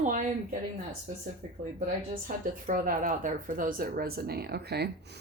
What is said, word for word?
why I'm getting that specifically, but I just had to throw that out there for those that resonate, okay?